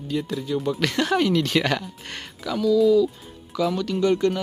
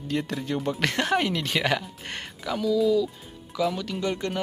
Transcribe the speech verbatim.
Dia terjebak. Ini dia. Kamu, kamu tinggalkan